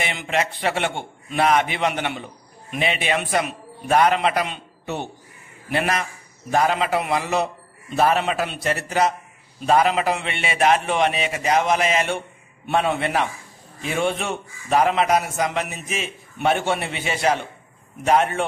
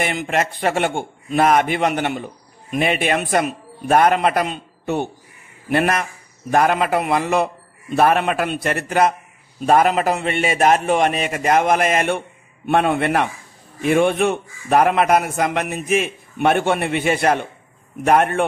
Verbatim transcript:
ప్రేక్షకులకు నా అభివందనములు. నేటి అంశం దారమఠం టూ. నిన్న దారమఠం వన్లో దారమఠం చరిత్ర, దారమఠం వెళ్లే దారిలో అనేక దేవాలయాలు మనం విన్నాం. ఈరోజు దారమఠానికి సంబంధించి మరికొన్ని విశేషాలు. దారిలో